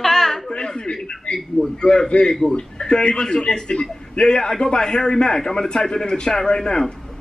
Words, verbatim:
Ah. Thank you. You are very good. Thank Give you. Us your estimate. Yeah, yeah. I go by Harry Mack. I'm gonna type it in the chat right now.